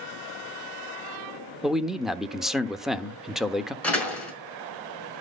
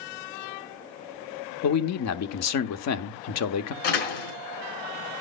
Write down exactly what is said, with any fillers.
But we need not be concerned with them until they come.